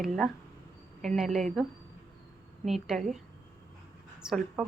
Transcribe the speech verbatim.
ಎಲ್ಲ ಎಣ್ಣೆಲೆ ಇದು ನೀಟಾಗಿ ಸ್ವಲ್ಪ